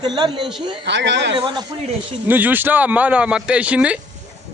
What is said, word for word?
తెల్లారు లేచి నువ్వు చూసినావు అమ్మా నా మత్త వేసింది